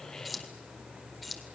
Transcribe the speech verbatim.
(no speech)